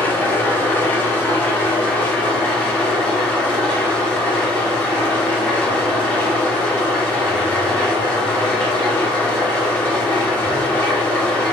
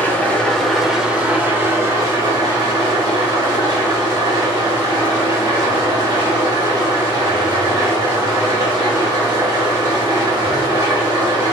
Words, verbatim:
(no speech)